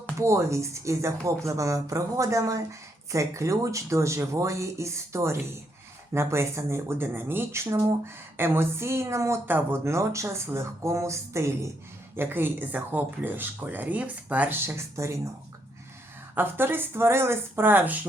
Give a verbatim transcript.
Повість із захопливими пригодами – це ключ до живої історії, написаний у динамічному, емоційному та водночас легкому стилі, який захоплює школярів з перших сторінок. Автори створили справжню